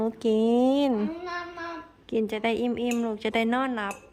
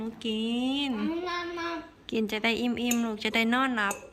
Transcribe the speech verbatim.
กินกินจะได้อิ่มๆลูกจะได้นอนหลับ